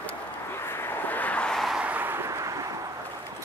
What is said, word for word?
(no speech)